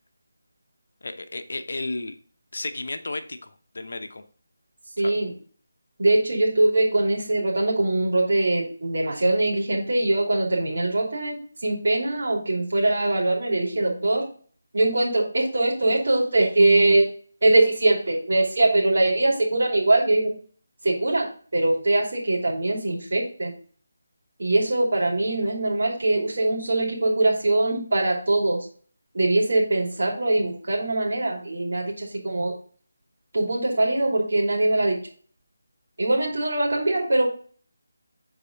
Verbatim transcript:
eh, eh, el seguimiento ético del médico, ¿sabes? Sí, de hecho yo estuve con ese rotando como un rote demasiado negligente y yo cuando terminé el rote, sin pena, o quien fuera a evaluarme, le dije, doctor, yo encuentro esto, esto, esto de usted, que es deficiente. Me decía, pero las heridas se curan igual, que digo, se curan, pero usted hace que también se infecten. Y eso para mí no es normal que usen un solo equipo de curación para todos. Debiese pensarlo y buscar una manera. Y me ha dicho así como, tu punto es válido porque nadie me lo ha dicho. Igualmente no lo va a cambiar, pero